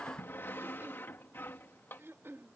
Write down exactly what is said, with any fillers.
(no speech)